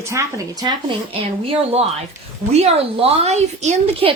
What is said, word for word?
It's happening, it's happening, and we are live. We are live in the kitchen.